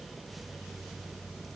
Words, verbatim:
(no speech)